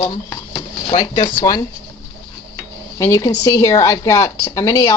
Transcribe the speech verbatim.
like this one. And you can see here I've got a mini